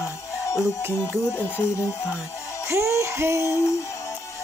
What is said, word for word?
looking good and feeling fine. Hey, hey.